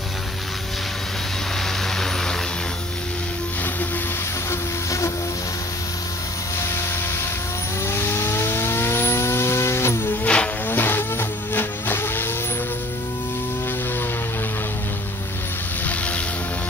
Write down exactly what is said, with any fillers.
(no speech)